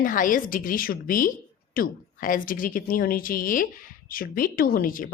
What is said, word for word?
Highest degree should be to. Highest degree कितनी होनी चाहिए? शुड बी टू होनी चाहिए.